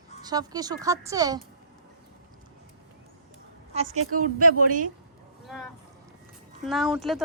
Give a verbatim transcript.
সব কি শুকাচ্ছে? আজকে কি উঠবে বড়ি? না না উঠলে তো